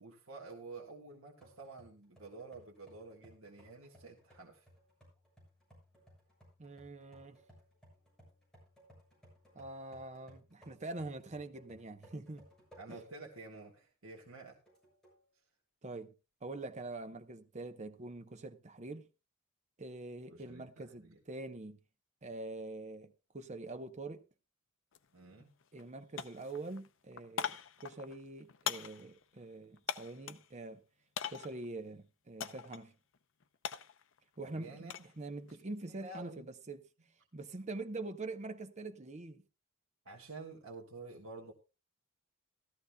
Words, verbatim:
والف... وأول مركز طبعا بجدارة بجدارة جدا يعني السيد حنفي. مم. آه. احنا فعلا هنتخانق جدا يعني. أنا قلت لك هي م... هي خناقة. طيب اقول لك انا بقى المركز الثالث هيكون كسر التحرير. آه كشري المركز التحرير. الثاني آه كسري ابو طارق. مم. المركز الاول آه كسري آه آه ثواني آه كسري آه آه سيد حنفي. واحنا م- يعني احنا متفقين في سيد كتير حنفي أوي بس بس انت مدي ابو طارق مركز ثالث ليه؟ عشان أبو طارق برضه